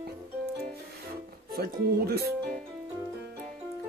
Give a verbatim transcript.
最高です。